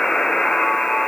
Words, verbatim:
(no speech)